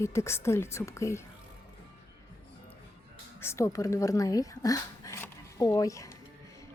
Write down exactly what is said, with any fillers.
Текстиль цупкий. Стопор дверний. Ой,